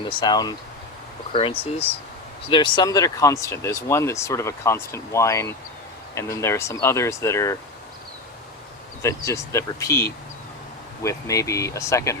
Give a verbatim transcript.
the sound occurrences. So there's some that are constant. There's one that's sort of a constant whine, and then there are some others that are that just that repeat with maybe a second